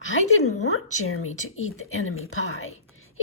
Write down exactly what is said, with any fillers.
I didn't want Jeremy to eat the enemy pie.